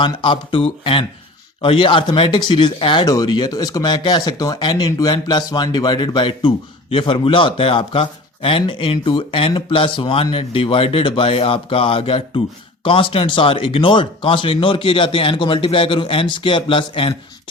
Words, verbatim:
One up to N और ये arithmetic series add हो रही है तो इसको मैं कह सकता हूँ N into N plus one divided by two. ये फार्मूला होता है आपका N into N plus one divided by आपका आ गया to. Constants are ignored, constant ignore किए जाते हैं। एन को मल्टीप्लाई करूं एन स्क्वायर प्लस एन